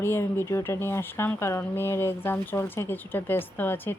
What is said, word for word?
আমি ভিডিওটা নিয়ে আসলাম কারণ মেয়ের এক্সাম চলছে, কিছুটা ব্যস্ত আছি,